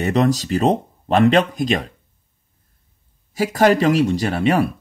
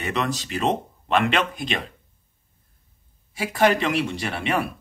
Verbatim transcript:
네 번 시비로 완벽 해결. 핵칼병이 문제라면